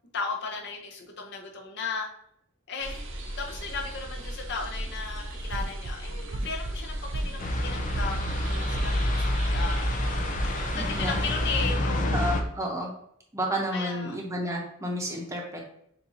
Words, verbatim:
Tao pala na yun is gutom na gutom na. Eh, tapos sinabi ko naman dun sa tao na yun na kakilala niya, eh, magpapayaran mo siya ng papel, hindi naman hindi nagkakaroon. Hindi ko lang yun eh. Oo, oo. Baka naman Kaya iba na ma-misinterpret.